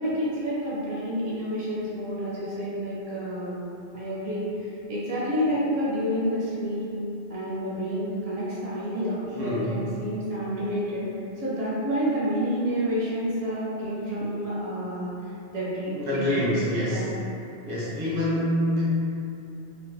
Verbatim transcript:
Like it's like comparing innovation is more, as you said. Like uh, I agree. Exactly like uh, during the sleep, and the brain connects the idea like Hmm. it seems activated. So that why the many innovations uh, came from uh, the dream. The dreams, yes. And Yes, even